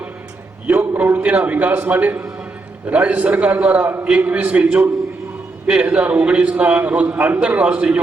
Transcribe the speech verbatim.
યોગ પ્રવૃત્તિના વિકાસ માટે રાજ્ય સરકાર દ્વારા એકવીસમી જૂન બે હજાર ઓગણીસના રોજ આંતરરાષ્ટ્રીય